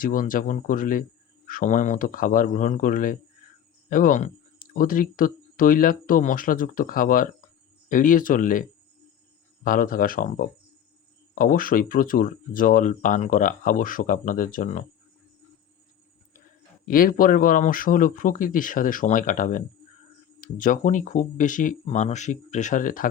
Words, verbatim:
জীবনযাপন করলে, সময় মতো খাবার গ্রহণ করলে এবং অতিরিক্ত তৈলাক্ত মশলাযুক্ত খাবার এড়িয়ে চললে ভালো থাকা সম্ভব। অবশ্যই প্রচুর জল পান করা আবশ্যক আপনাদের জন্য। এরপরের পরামর্শ হলো প্রকৃতির সাথে সময় কাটাবেন। যখনই খুব বেশি মানসিক প্রেসারে থাক